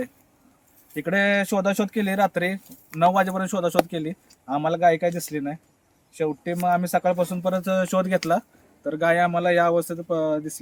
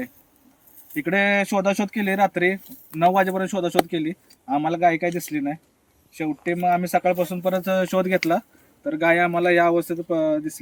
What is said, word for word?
इकडे शोधाशोध केली, रात्री नऊ वाजेपर्यंत शोधाशोध केली, आम्हाला गाय काय दिसली नाही. शेवटी मग आम्ही सकाळपासून परत शोध घेतला तर गाय आम्हाला या अवस्थेत दिसली.